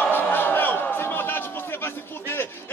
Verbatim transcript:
Não, sem maldade você vai se fuder.